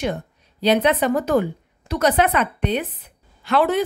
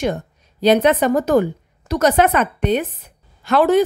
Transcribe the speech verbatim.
यांचा समतोल तू कसा साधतेस? How do you